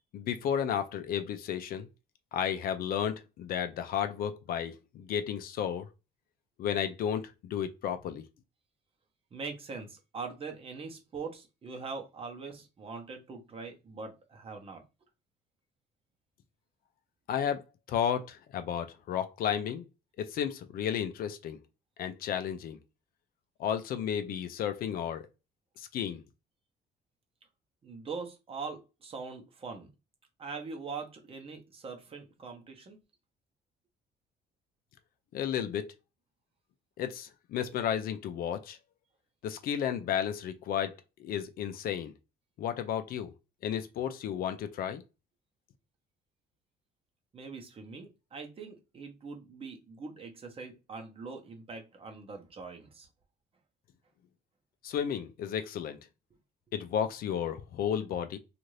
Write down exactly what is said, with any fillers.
Before and after every session, I have learned that the hard work by getting sore when I don't do it properly. Makes sense. Are there any sports you have always wanted to try but have not? I have thought about rock climbing. It seems really interesting and challenging. Also, maybe surfing or skiing. Those all sound fun. Have you watched any surfing competition? A little bit. It's mesmerizing to watch. The skill and balance required is insane. What about you? Any sports you want to try? Maybe swimming. I think it would be good exercise and low impact on the joints. Swimming is excellent. It walks your whole body.